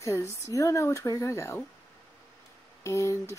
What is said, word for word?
because you don't know which way you're going to go. And if